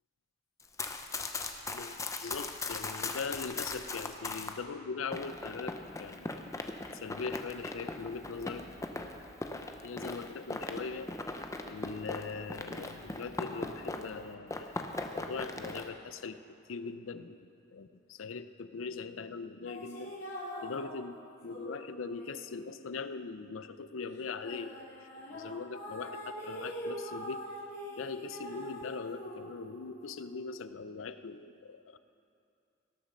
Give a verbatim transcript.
بالضبط يعني ده للأسف يعني ده برضه ده أول تعديلات يعني سلبية شوية أنا شايف من وجهة نظري، هي زي ما قلت لك من شوية ال دلوقتي إحنا موضوع الحياة بقت أسهل كتير جدًا، سهّلت التكنولوجيا سهّلت علينا الموضوع جدًا، لدرجة إن الواحد بقى بيكسل أصلًا يعمل نشاطاته اليومية عادية، زي ما باقول لك لو واحد حتى معاك في نفس البيت لا هيكسل يقوم يدّيها له أو يروح يكلمه، يقوم يتصل بيه مثلًا أو باعت له